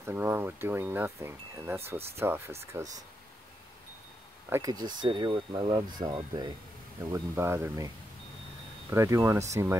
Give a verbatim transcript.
Nothing wrong with doing nothing, and that's what's tough, is because I could just sit here with my loves all day. It wouldn't bother me. But I do want to see my